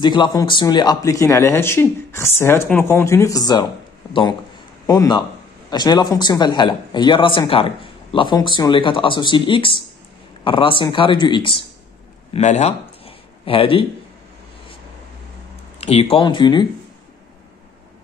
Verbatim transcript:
ديك لا فونكسيون اللي ابليكينا على هادشي خصها تكون كونتينيو في الزيرو. دونك قلنا اشنو هي لا فونكسيون في هاد الحاله؟ هي الراسم كاري. لا فونكسيون اللي كتاسوسي الاكس الراسم كاري دو اكس مالها هادي هي كونتينيو